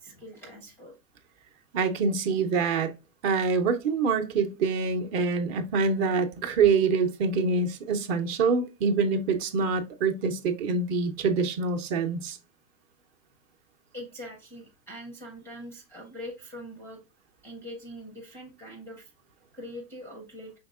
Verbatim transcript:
skill transfer. I can see that. I work in marketing and I find that creative thinking is essential, even if it's not artistic in the traditional sense. Exactly, and sometimes a break from work, engaging in different kind of creative outlet.